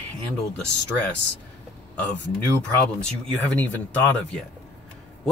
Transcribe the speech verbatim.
handle the stress of new problems you, you haven't even thought of yet.